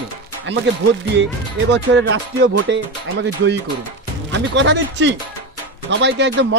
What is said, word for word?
আমাকে ভোট দিয়ে এবছরের রাষ্ট্রীয় ভোটে আমাকে জয়ী করুন। আমি কথা দিচ্ছি সবাইকে একদম